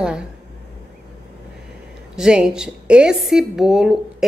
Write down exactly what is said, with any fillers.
Gente, esse bolo